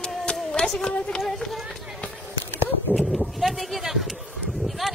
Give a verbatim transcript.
ऐसे करो ऐसे करो ऐसे करो। इधर देखिए ना।